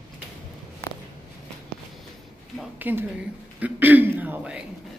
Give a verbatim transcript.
Walking through the hallway.